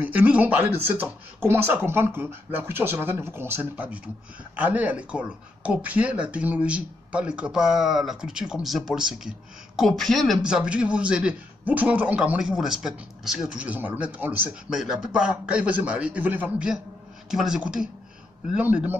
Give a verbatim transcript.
Et nous avons parlé de sept ans. Commencez à comprendre que la culture occidentale ne vous concerne pas du tout. Allez à l'école, copiez la technologie, pas, les, pas la culture, comme disait Paul Séké. Copiez les habitudes qui vont vous aider. Vous trouvez votre oncle Camerounais qui vous respecte. Parce qu'il y a toujours des hommes malhonnêtes, on le sait. Mais la plupart, quand ils veulent se marier, ils veulent les femmes bien, qui vont les écouter. L'homme ne demande